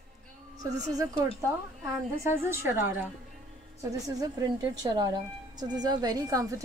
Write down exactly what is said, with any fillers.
So this is a kurta and this has a sharara. So this is a printed sharara. So these are very comfortable.